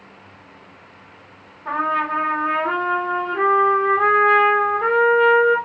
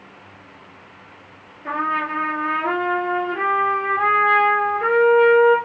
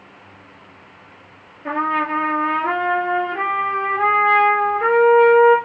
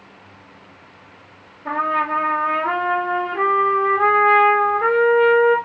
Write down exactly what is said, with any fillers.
(no speech)